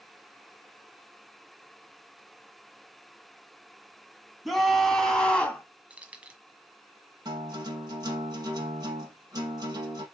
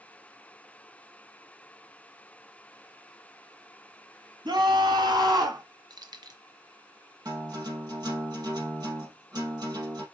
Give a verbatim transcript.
Ah!